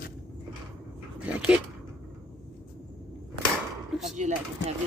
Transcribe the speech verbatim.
Like it? Oops. How do you like the package?